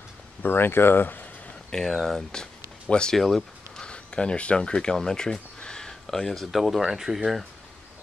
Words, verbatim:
Barranca and West Yale Loop, kind of near Stone Creek Elementary. Uh, you have a double door entry here.